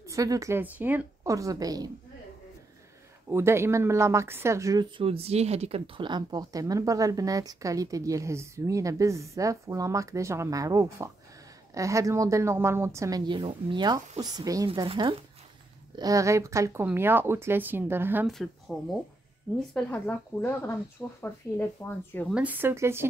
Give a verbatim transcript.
تسعة وثلاثين وربعين. ودائما من لا مارك سيرجيو تودزي هذه كندخل امبورطي من برا البنات، الكاليتي ديالها زوينه بزاف ولا مارك ديجا معروفه. هذا الموديل نورمالمون الثمن ديالو مية وسبعين درهم، غيبقى لكم مية وثلاثين درهم في البرومو. بالنسبه لهاد لا كولور راه متوفر فيه لي بوانتور من ستة وثلاثين